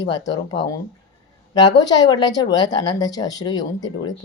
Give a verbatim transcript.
वातावरण पाहून राघवच्या आई वडिलांच्या डोळ्यात आनंदाचे अश्रू येऊन ते डोळे